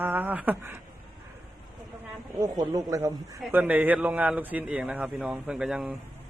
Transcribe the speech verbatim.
โอ้ขนลุกเลยครับเพื่อนในเฮ็ดโรงงานลูกชิ้นเองนะครับพี่น้องเพื่อนก็ยัง